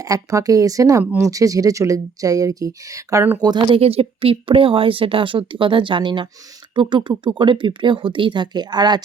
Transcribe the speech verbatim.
এক ফাঁকে এসে না মুছে ঝেড়ে চলে যাই আর কি, কারণ কোথা থেকে যে পিঁপড়ে হয় সেটা সত্যি কথা জানি না, টুকটুক টুকটুক করে পিঁপড়ে হতেই থাকে। আর আজ